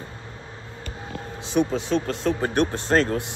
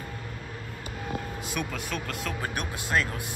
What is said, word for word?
super, super, super duper singles.